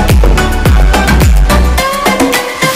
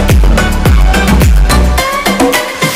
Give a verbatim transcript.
(no speech)